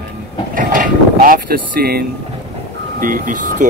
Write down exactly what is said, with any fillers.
And after seeing the, the story,